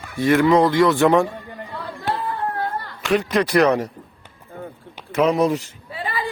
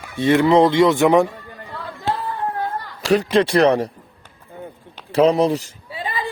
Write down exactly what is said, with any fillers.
yirmi oluyor o zaman. kırk geçiyor yani. Evet, kırk. Tamam olur.